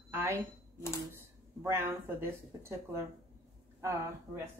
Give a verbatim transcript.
I use brown for this particular uh, recipe.